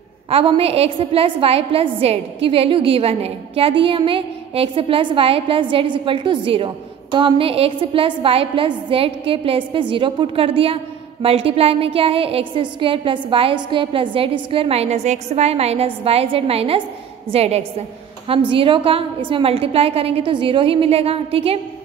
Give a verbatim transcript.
अब हमें x plus Y plus Z की वैल्यू गिवन है। क्या दी है हमें? X plus Y plus Z is equal to zero. तो हमने x plus Y plus Z के प्लेस पे जीरो पुट कर दिया। मल्टीप्लाई में क्या है? X square plus Y square plus Z square minus x Y minus Y Z minus Z x. हम जीरो का इसमें मल्टीप्लाई करेंगे तो जीरो ही मिलेगा। ठीक है,